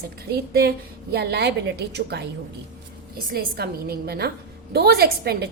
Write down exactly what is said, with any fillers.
खरीदते हैं या लायबिलिटी चुकाई होगी, इसलिए इसका मीनिंग बना दोज एक्सपेंडिचर